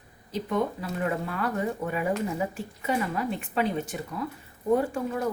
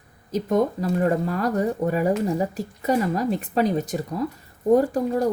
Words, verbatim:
இப்போது நம்மளோட மாவு ஓரளவு நல்லா திக்காக நம்ம மிக்ஸ் பண்ணி வச்சுருக்கோம். ஒருத்தவங்களோட